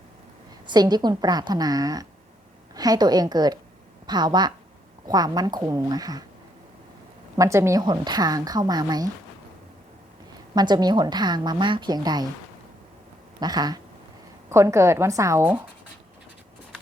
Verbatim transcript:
สิ่งที่คุณปรารถนาให้ตัวเองเกิดภาวะความมั่นคงนะคะมันจะมีหนทางเข้ามาไหมมันจะมีหนทางมามากเพียงใดนะคะคนเกิดวันเสาร์